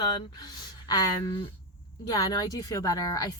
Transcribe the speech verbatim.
Um, yeah, no, I do feel better. I